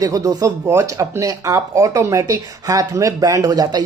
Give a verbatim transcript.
देखो दोस्तों, वॉच अपने आप ऑटोमेटिक हाथ में बैंड हो जाता है।